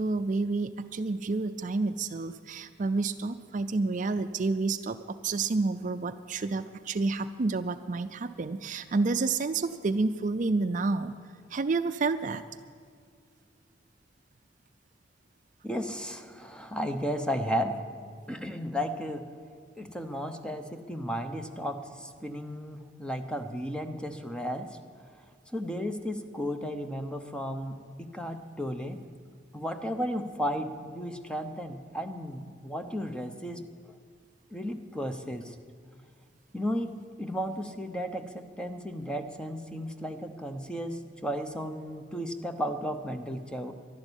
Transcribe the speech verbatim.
the way we actually view the time itself. When we stop fighting reality, we stop obsessing over what should have actually happened or what might happen. And there's a sense of living fully in the now. Have you ever felt that? Yes, I guess I have. like, uh, it's almost as if the mind stops spinning like a wheel and just rest. So, there is this quote I remember from Eckhart Tolle: whatever you fight, you strengthen, and what you resist really persists. You know, it, it want to say that acceptance in that sense seems like a conscious choice on to step out of mental chaos